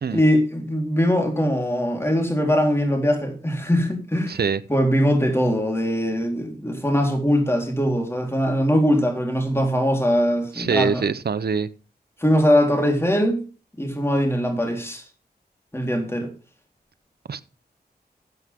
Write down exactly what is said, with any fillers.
Mm, Y vimos como Edu se prepara muy bien los viajes, sí, pues vimos de todo, de, de zonas ocultas y todo, ¿sabes? Zonas no ocultas, pero que no son tan famosas y tal, sí, sí, ¿no? son así. Fuimos a la Torre Eiffel y fuimos a Disneyland París el día entero.